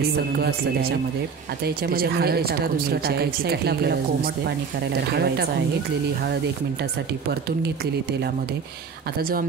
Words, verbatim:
सगळं असतं त्याच्यामध्ये. आता याच्यामध्ये हळद एक्स्ट्रा दुसरं टाकायची, साईडला आपल्याला कोमट पाणी करायला हळद टाकून घेतलेली हळद एक मिनिटासाठी परतून घेतलेली तेलामध्ये. आता जो